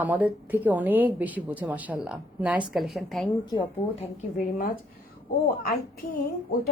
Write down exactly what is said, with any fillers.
আমাদের থেকে অনেক বেশি বোঝে মাশাআল্লাহ। নাইস কালেকশন, থ্যাংক ইউ আপু, thank you very much. O I think ওইটা